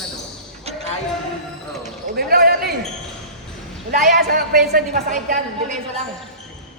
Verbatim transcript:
Ayos. Oh. Huwag mo na yan eh. Wala yan sa pensa, di masakit yan. Depensa lang.